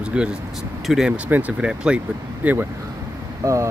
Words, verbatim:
It was good. It's too damn expensive for that plate, but anyway. Uh,